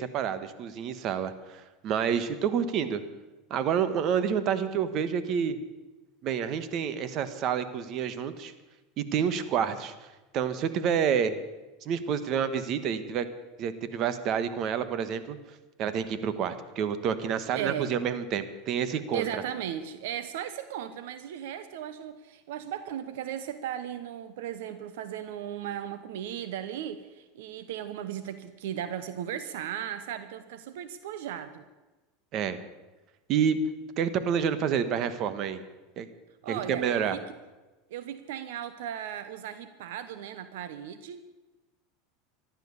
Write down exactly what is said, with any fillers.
separadas, cozinha e sala. Mas eu tô curtindo. Agora, uma desvantagem que eu vejo é que, bem, a gente tem essa sala e cozinha juntos e tem os quartos. Então, se eu tiver, se minha esposa tiver uma visita e tiver, quiser ter privacidade com ela, por exemplo, ela tem que ir pro quarto, porque eu tô aqui na sala e na É, cozinha ao mesmo tempo. Tem esse contra. exatamente. É só esse contra, mas de resto eu acho, eu acho bacana, porque às vezes você tá ali no, por exemplo, fazendo uma, uma comida ali e tem alguma visita que, que dá pra você conversar, sabe? Então fica super despojado. É. E o que é que tu tá planejando fazer pra reforma aí? O que é o que é que tu quer Olha, eu vi que melhorar? eu vi que tá em alta usar ripado, né, na parede.